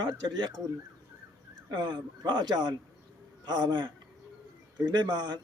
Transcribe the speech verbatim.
พระจริยคุณพระอาจารย์พามาถึงได้มา